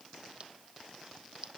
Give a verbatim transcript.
(no speech)